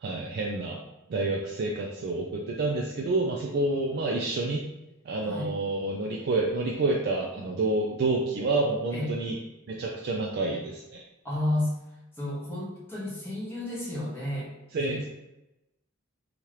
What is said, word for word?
はい、変な大学生活を送ってたんですけど、まあ、そこを、まあ、一緒に、あはい。の、乗り越え乗り越えた、あの、同同期はもうほんとえ、にめちゃくちゃ仲いいですね。ああ、そその、本当に戦友ですよね。せぜ